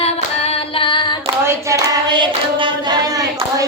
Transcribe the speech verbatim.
વાલા કોઈ ચડાવે તો ગંગાને કોઈ